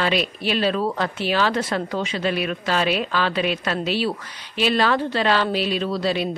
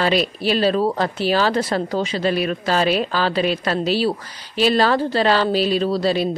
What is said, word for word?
ಎಲ್ಲರೂ ಅತಿಯಾದ ಸಂತೋಷದಲ್ಲಿರುತ್ತಾರೆ, ಆದರೆ ತಂದೆಯು ಎಲ್ಲಾದುದರ ಮೇಲಿರುವುದರಿಂದ